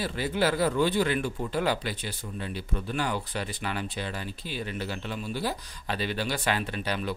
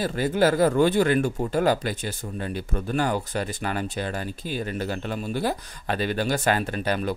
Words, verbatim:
రెగ్యులర్గా రోజు రెండు పూటలు అప్లై చేస్తూ ఉండండి. ప్రొద్దున ఒకసారి స్నానం చేయడానికి రెండు గంటల ముందుగా, అదేవిధంగా సాయంత్రం టైంలో